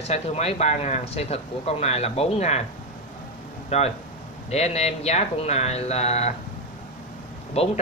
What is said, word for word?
Xe thưa máy ba ngàn, xe thực của con này là bốn ngàn. Rồi để anh em giá con này là bốn trăm.